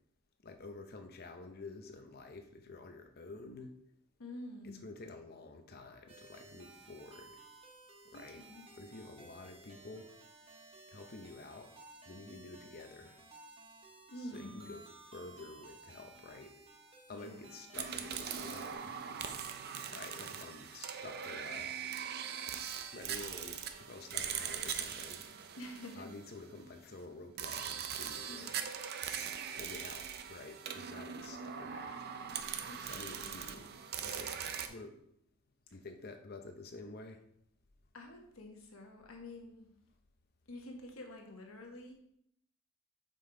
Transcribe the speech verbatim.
like overcome challenges in life if you're on your own, mm. it's going to take a long time to like move forward, right? But if you have a lot of people helping you out, then you can do it together. Mm. So you can go further with help, right? I'm going to get stuck in this, right? If I'm stuck in a, regularly, if I'm stuck in a hole or something, I need someone to come like throw a rope down and pull me out, right? Because I'm stuck. So I mean, do you think that about that the same way? I would think so. I mean, you can take it like literally.